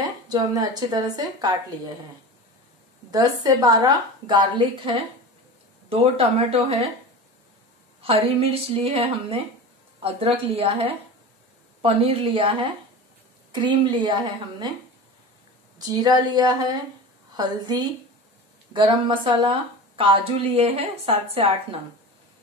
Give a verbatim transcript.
जो हमने अच्छी तरह से काट लिए हैं। दस से बारह गार्लिक है, दो टमाटो है, हरी मिर्च ली है हमने, अदरक लिया है, पनीर लिया है, क्रीम लिया है हमने, जीरा लिया है, हल्दी, गरम मसाला, काजू लिए हैं सात से आठ नंग,